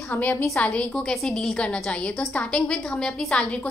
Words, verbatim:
हमें अपनी सैलरी को कैसे डील करना चाहिए। तो स्टार्टिंग विद हमें अपनी सैलरी को